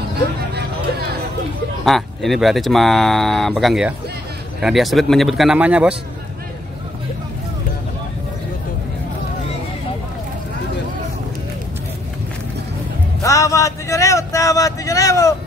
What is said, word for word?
Ah, ini berarti cuma pegang ya. Karena dia sulit menyebutkan namanya, Bos. Tambah tujuh ribu, tambah tujuh ribu.